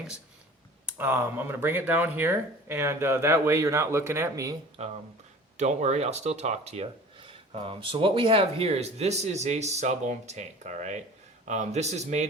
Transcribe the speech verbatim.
Um, I'm going to bring it down here, and uh, that way you're not looking at me. Um, don't worry, I'll still talk to you. Um, so what we have here is this is a sub-ohm tank, all right? Um, this is made